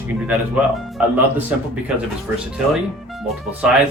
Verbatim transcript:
you can do that as well. I love the Simple because of its versatility, multiple sizes,